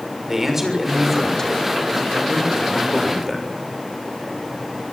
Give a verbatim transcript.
They answered in the affirmative, pretending they didn't believe them.